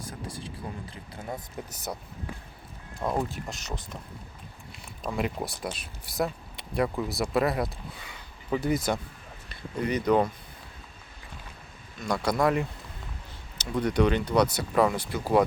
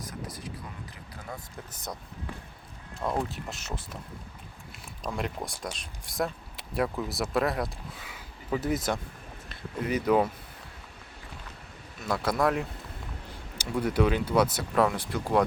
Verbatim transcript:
п'ятдесят тисяч кілометрів, тринадцять п'ятдесят. Audi а шість. Америкос теж. Все. Дякую за перегляд. Подивіться відео на каналі. Будете орієнтуватися, як правильно спілкуватися